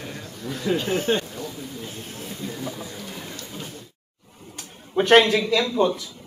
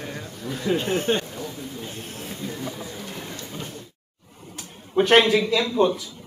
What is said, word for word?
We're changing input